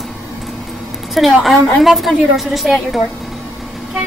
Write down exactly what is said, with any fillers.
So Neil, um, I'm at the computer door, so just stay at your door.